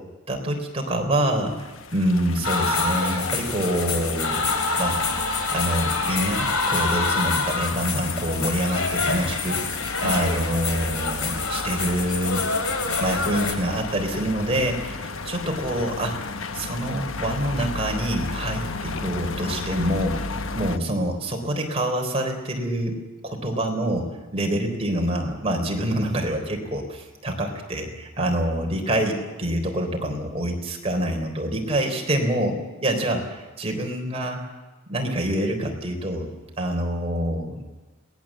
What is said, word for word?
た時とかは、うん、そうですね、やっぱりこう、まあ、あの、いい行動つもりとかで、だんだんこう盛り上がって楽しく、あの、してる、まあ、雰囲気があったりするので、ちょっとこう、あ、その輪の中に入っていようとしても、もうその、そこで交わされてる言葉のレベルっていうのが、まあ自分の中では結構高くて、あの、理解っていうところとかも追いつかないのと、理解しても、いや、じゃあ自分が何か言えるかっていうと、あの、